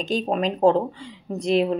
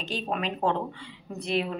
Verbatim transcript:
অনেকেই কমেন্ট করো যে হলো